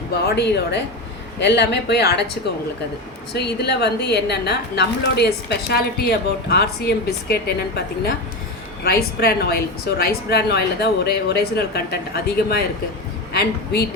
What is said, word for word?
பாடியோட எல்லாமே போய் அடைச்சிக்கும் உங்களுக்கு அது. ஸோ இதில் வந்து என்னென்னா நம்மளுடைய ஸ்பெஷாலிட்டி அபவுட் ஆர்சிஎம் பிஸ்கெட் என்னென்னு பார்த்தீங்கன்னா ரைஸ் பிரான் ஆயில். ஸோ ரைஸ் பிரான் ஆயிலில் தான் ஒரே ஒரிஜினல் கண்டென்ட் அதிகமாக இருக்குது. அண்ட் வீட்